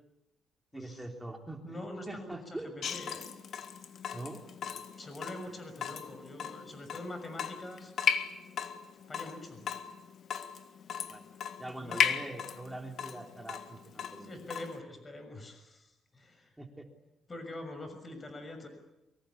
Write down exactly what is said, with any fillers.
¿Y qué es esto? No, no está con ChatGPT, ¿eh? ¿No? Se vuelve muchas veces loco. Yo, sobre todo en matemáticas, falla mucho. Bueno, ya cuando llegue seguramente ya estará funcionando. Esperemos, esperemos. Porque vamos, va a facilitar la vida.